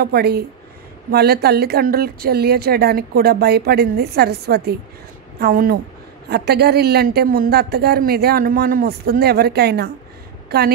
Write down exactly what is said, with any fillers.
పడి వాళ్ళ తల్లిదండ్రులకు తెలియచేయడానికి కూడా భయపడింది సరస్వతి. అవును, అత్తగారి ఇల్లంటే ముందు అత్తగారి మీదే అనుమానం వస్తుంది ఎవరికైనా. కానీ